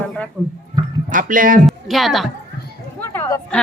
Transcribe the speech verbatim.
आपल्या घ्या आता